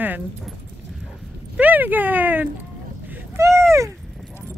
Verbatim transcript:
Finnegan! Finnegan!